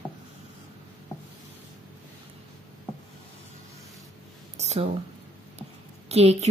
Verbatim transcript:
So K Q